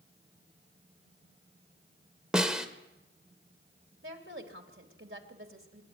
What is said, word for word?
They are fully competent to conduct the business